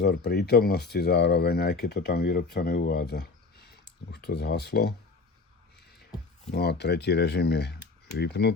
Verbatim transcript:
Vzor prítomnosti zároveň, aj keď to tam výrobca neuvádza. Už to zhaslo. No a tretí režim je vypnutý.